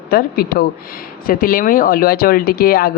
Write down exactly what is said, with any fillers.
तर ପିଠଉ ସେଥିଲାଗି ମୁଇଁ ଅଲୁଆ ଚାଉଳ ଟିକେ ଆଗ